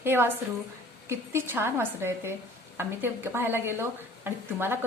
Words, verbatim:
हे वासरू किती छान वासरू आहे ते. आम्ही ते पाहायला गेलो आणि तुम्हाला